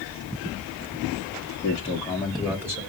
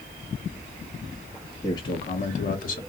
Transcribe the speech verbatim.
Hier is het ook aan met je laten zien.